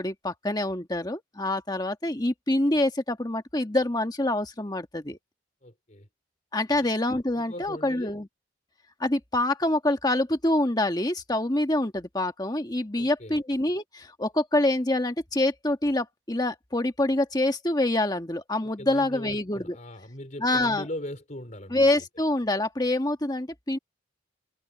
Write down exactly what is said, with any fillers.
పొడి పక్కనే ఉంటారు. ఆ తర్వాత ఈ పిండి ఏసేటప్పుడు మటుకు ఇద్దరు మనుషులు అవసరం పడతది. ఓకే. అంటే అదెలా ఉంటదంటే ఎందుకోసం అండి అది? ఒకళ్ళు అది పాకం ఒకళ్ళు కలుపుతూ ఉండాలి. స్టవ్ మీదే ఉంటది పాకం. ఈ బియ్యపు ఓకే. పిండిని ఒక్కొక్కళ్ళు ఏం చేయాలంటే చేత్తోటి ఇలా ఇలా పొడి పొడిగా చేస్తూ వేయాలందులో. ఆ ఓకే. ముద్దలాగా దాంట్లో వేయగూడదు. ఆ! మీరు ఆ! చెప్పిన పిండిలో వేస్తూ ఉండాలన్నమాట అయితే. వేస్తూ ఉండాలి. అప్పుడు ఏమవుతదంటే పిండి